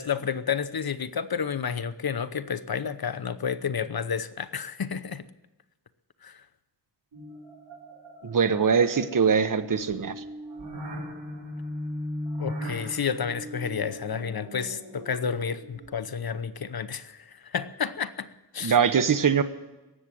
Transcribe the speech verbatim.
la pregunta en específica, pero me imagino que no, que pues paila acá no puede tener más de eso. Bueno, voy a decir que voy a dejar de soñar. Ok, sí, yo también escogería esa. Al final, pues tocas dormir, cuál soñar ni qué. No, mentira. No, yo sí sueño